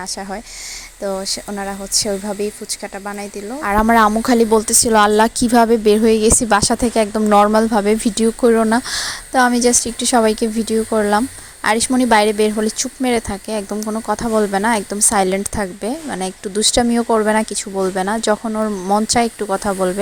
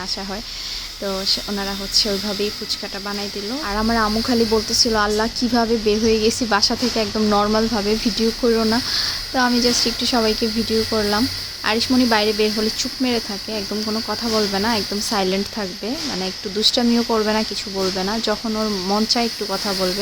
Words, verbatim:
আসা হয়। তো ওনারা হচ্ছে ওইভাবেই ফুচকাটা বানাই দিল। আর আমার আম্মু খালি বলতেছিল আল্লাহ কিভাবে বের হয়ে গেছি বাসা থেকে, একদম নর্মালভাবে ভিডিও করো না। তো আমি জাস্ট একটু সবাইকে ভিডিও করলাম। আরিশমণি বাইরে বের হলে চুপ মেরে থাকে, একদম কোনো কথা বলবে না, একদম সাইলেন্ট থাকবে, মানে একটু দুষ্টামিও করবে না, কিছু বলবে না। যখন ওর মন চায় একটু কথা বলবে।